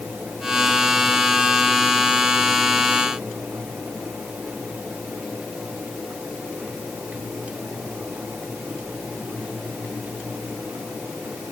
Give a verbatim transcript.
(no speech)